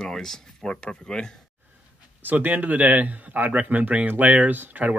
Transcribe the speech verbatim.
always work perfectly. So at the end of the day, I'd recommend bringing layers. Try to wear